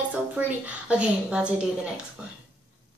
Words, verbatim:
so pretty. Okay, I'm about to do the next one.